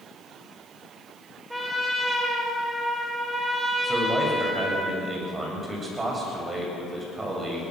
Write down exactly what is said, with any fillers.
So Reuther had been inclined to expostulate with his colleague